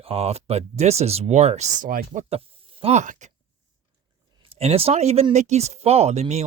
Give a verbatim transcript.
off, but this is worse. Like, what the fuck? And it's not even Nikki's fault. I mean,